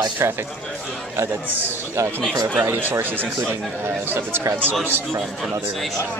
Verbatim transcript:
Live traffic uh, that's uh, coming from a variety of sources, including uh, stuff that's crowdsourced from, from other uh,